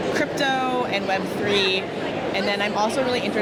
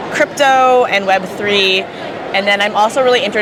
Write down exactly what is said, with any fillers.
crypto and Web three. And then I'm also really interested